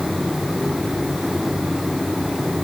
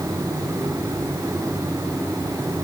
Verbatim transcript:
(no speech)